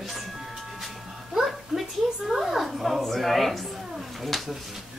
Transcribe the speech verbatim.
Look, Matisse, look. Oh, that's nice. What is this?